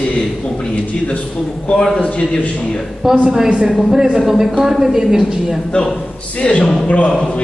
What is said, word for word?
ser compreendidas como cordas de energia. Possono essere comprese come corde di energia. Então, seja um prótono